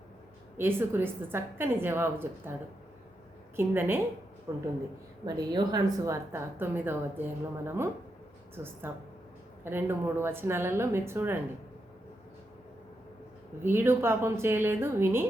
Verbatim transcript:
యేసుక్రీస్తు చక్కని జవాబు చెప్తాడు, కిందనే ఉంటుంది. మరి యోహాను సువార్త తొమ్మిదవ అధ్యాయంలో మనము చూస్తాం. రెండు మూడు వచనాలలో మీరు చూడండి. వీడు పాపం చేయలేదు, విని